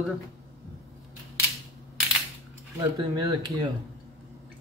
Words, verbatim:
Vai primeiro aqui, ó.